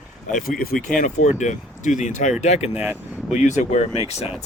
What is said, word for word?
Uh, if we if we can't afford to do the entire deck in that, we'll use it where it makes sense.